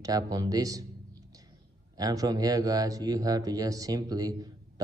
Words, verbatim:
tap on this, and from here guys you have to just simply